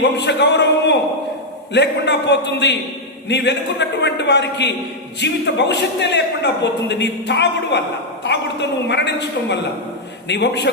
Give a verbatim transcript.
వంశ గౌరవము లేకుండా పోతుంది, నీ వెనుకున్నటువంటి వారికి జీవిత భవిష్యత్తే లేకుండా పోతుంది నీ తాగుడు వల్ల, తాగుడుతో నువ్వు మరణించడం వల్ల నీ వంశ